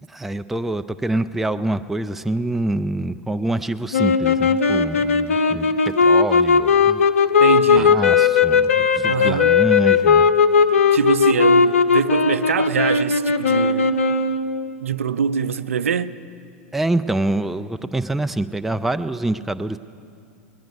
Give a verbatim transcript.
Aí eu tô, eu tô querendo criar alguma coisa assim, com algum ativo simples, assim, tipo petróleo, Entendi. aço, suco de Aham. laranja. Tipo assim, é, ver como é que o mercado reage a esse tipo de, de produto e você prevê? É, então, o que eu tô pensando é assim, pegar vários indicadores